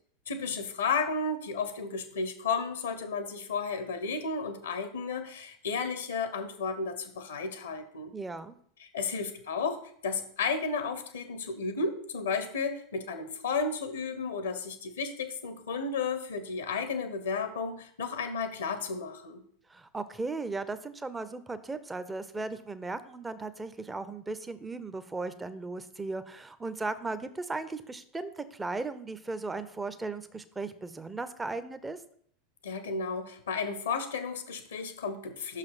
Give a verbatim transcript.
Typische Fragen, die oft im Gespräch kommen, sollte man sich vorher überlegen und eigene, ehrliche Antworten dazu bereithalten. Ja. Es hilft auch, das eigene Auftreten zu üben, zum Beispiel mit einem Freund zu üben oder sich die wichtigsten Gründe für die eigene Bewerbung noch einmal klarzumachen. Okay, ja, das sind schon mal super Tipps. Also das werde ich mir merken und dann tatsächlich auch ein bisschen üben, bevor ich dann losziehe. Und sag mal, gibt es eigentlich bestimmte Kleidung, die für so ein Vorstellungsgespräch besonders geeignet ist? Ja, genau. Bei einem Vorstellungsgespräch kommt gepflegt